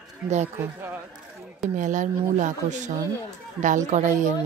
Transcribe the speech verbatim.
দেখো মেলার মূল আকর্ষণ ডাল কড়াইয়ের